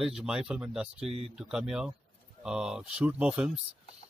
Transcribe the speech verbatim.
My film industry to come here, uh, shoot more films,